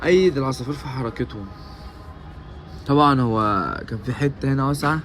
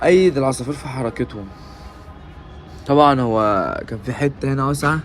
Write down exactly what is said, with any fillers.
أيد العصافير في حركتهم. طبعا هو كان في حتة هنا واسعة